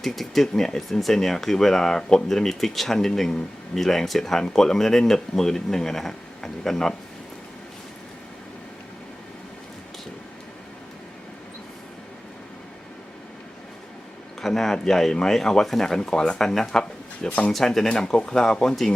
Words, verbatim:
จึ๊กๆเนี่ยเส้นๆเนี่ยคือเวลากดจะได้มีฟิกชันนิดหนึ่งมีแรงเสียดทานกดแล้วมันจะได้หนึบมือนิดนึงนะฮะอันนี้ก็น็อตขนาดใหญ่ไหมเอาวัดขนาดกันก่อนแล้วกันนะครับเดี๋ยวฟังก์ชันจะแนะนำคร่าวๆเพราะจริง